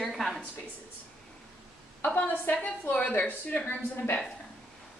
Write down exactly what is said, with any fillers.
Common spaces. Up on the second floor, there are student rooms and a bathroom.